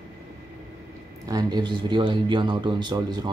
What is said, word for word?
And if this video will help you on how to install this ROM.